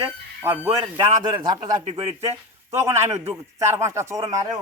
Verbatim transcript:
আমার বইয়ের ডানা ধরে ঝাপটা ঝাপটি করিতে তখন আমি চার পাঁচটা চোর মারে